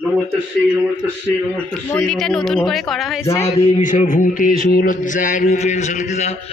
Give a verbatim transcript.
মন্দিরটা নতুন করে করা হয়েছে।